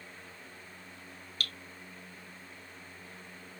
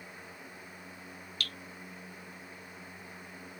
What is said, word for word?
(no speech)